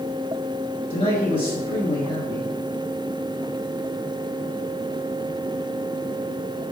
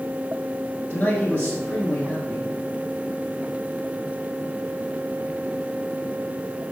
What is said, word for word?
Tonight he was supremely happy.